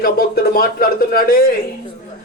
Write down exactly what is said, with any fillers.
భక్తుడు మాట్లాడుతున్నాడే.